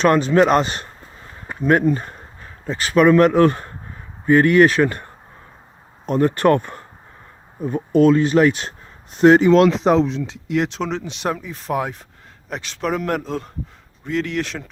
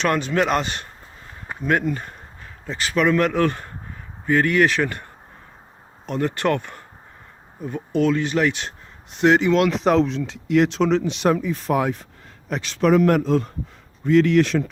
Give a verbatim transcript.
transmit as emitting experimental radiation on the top of all these lights. thirty-one thousand eight hundred seventy-five experimental radiation